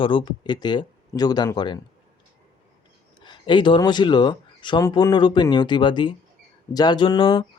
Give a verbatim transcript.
স্বরূপ এতে যোগদান করেন। এই ধর্ম ছিল সম্পূর্ণরূপে নিয়তিবাদী, যার জন্য